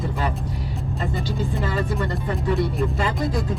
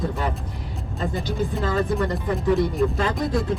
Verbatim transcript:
A znači mi se nalazimo na Santoriniju. Pogledajte